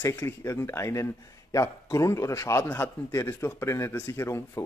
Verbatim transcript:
tatsächlich irgendeinen ja, Grund oder Schaden hatten, der das Durchbrennen der Sicherung verursacht.